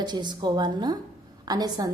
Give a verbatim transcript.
చేసుకోవాలన్నా అనే